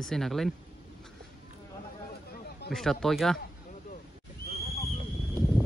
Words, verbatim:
Xe nạc lên mít tôi cả